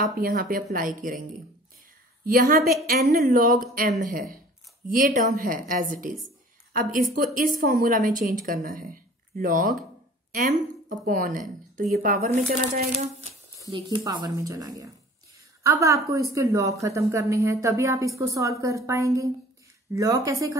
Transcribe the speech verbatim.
आप यहां पे अप्लाई करेंगे। यहां पे n log m है, ये टर्म है एज इट इज। अब इसको इस फॉर्मूला में चेंज करना है, log m अपॉन n, तो ये पावर में चला जाएगा। देखिए पावर में चला गया। अब आपको इसके लॉग खत्म करने हैं, तभी आप इसको सॉल्व कर पाएंगे। लॉग कैसे